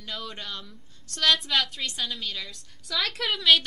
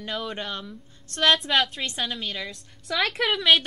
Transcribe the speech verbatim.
nodum. So that's about three centimeters. So I could have made